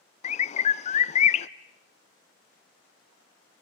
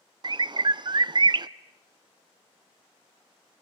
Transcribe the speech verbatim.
(no speech)